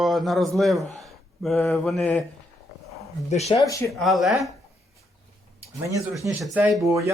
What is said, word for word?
На розлив вони дешевші, але мені зручніше цей, бо я